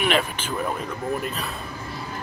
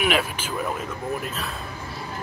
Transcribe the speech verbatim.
Never too early in the morning.